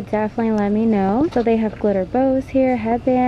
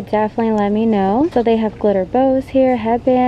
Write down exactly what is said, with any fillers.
Definitely let me know. So they have glitter bows here, headbands.